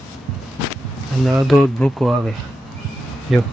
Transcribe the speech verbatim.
અને અધો જ ભૂકો આવે. જો